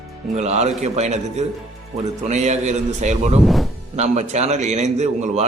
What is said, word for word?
உங்கள் ஆரோக்கிய பயணத்துக்கு ஒரு துணையாக இருந்து செயல்படும் நம்ம சேனல் இணைந்து உங்கள்